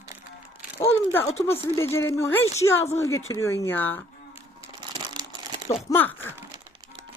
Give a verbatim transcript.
Oğlum da oturmasını beceremiyor. Her şeyi ağzına getiriyorsun ya. Tokmak.